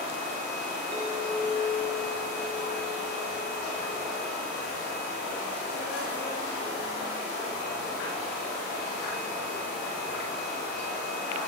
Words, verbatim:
(no speech)